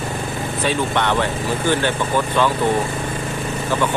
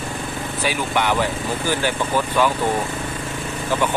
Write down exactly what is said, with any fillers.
ใส่ลูกปลาไว้เมื่อคืนได้ปรากฏสองตัวก็ปรากฏ